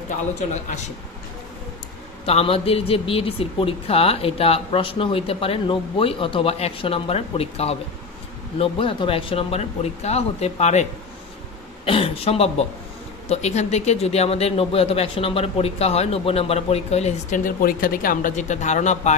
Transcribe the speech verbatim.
একটা আলোচনা আসি। তো আমাদের যে বিএডিসির পরীক্ষা এটা প্রশ্ন হইতে পারে নব্বই অথবা একশো নম্বরের পরীক্ষা হবে, নব্বই অথবা একশো নম্বরের পরীক্ষা হতে পারে সম্ভাব্য। তো এখান থেকে যদি আমাদের নব্বই অথবা একশো নম্বরের পরীক্ষা হয়, নব্বই নম্বরের পরীক্ষা হলে অ্যাসিস্ট্যান্টদের পরীক্ষা থেকে আমরা যেটা ধারণা পাই